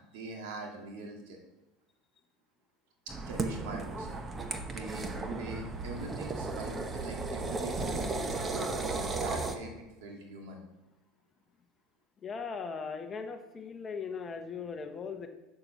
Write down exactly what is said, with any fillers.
They had real ge- Jewish minds. They, they everything felt like everything felt human. Yeah, I kind of feel like, you know, as you evolve